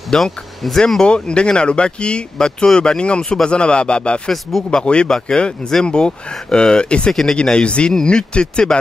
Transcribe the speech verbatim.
Donc Nzembo ndenge na lobaki batoyo baninga musu bazana ba, ba, ba Facebook bakoyeba ke Nzembo euh, ese kenegi na usine nutete ba